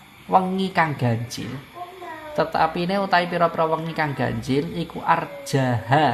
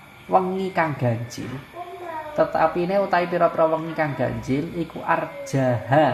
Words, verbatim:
wengi kang ganjil. Tetapi ini utai pira-pira wengi kang ganjil iku arjaha